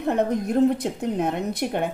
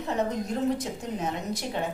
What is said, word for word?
அளவு இரும்பு சத்து நிறைஞ்சு கிடக்கு.